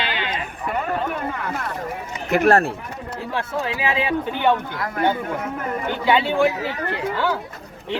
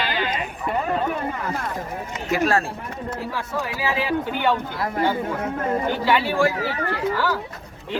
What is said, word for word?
કેટલાની? એમાં સો એને એક ફ્રી આવશે. એ ચાલી હોય છે. હા, એ